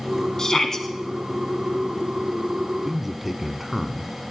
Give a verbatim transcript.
Shit. Things have taken a turn.